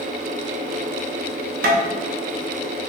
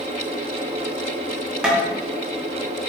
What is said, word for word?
(no speech)